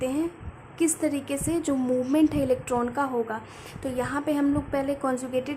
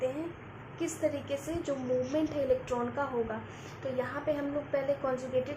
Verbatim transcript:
देखते हैं किस तरीके से जो मूवमेंट है इलेक्ट्रॉन का होगा। तो यहाँ पे हम लोग पहले कॉन्जुगेटेड